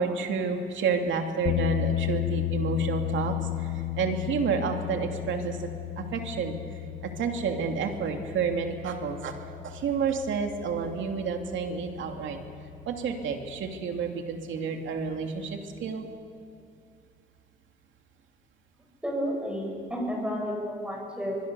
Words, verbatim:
through shared laughter than through deep emotional talks, and humor often expresses affection, attention, and effort for many couples. Humor says I love you without saying it outright. What's your take? Should humor be considered a relationship skill? Absolutely, and a valuable one too.